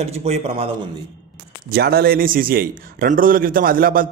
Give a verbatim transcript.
తడిచిపోయే ప్రమాదం ఉంది. జాడలేని సీసీఐ రెండు రోజుల క్రితం ఆదిలాబాద్